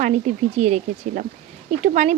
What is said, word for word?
পানিতে ভিজিয়ে রেখেছিলাম। একটু পানি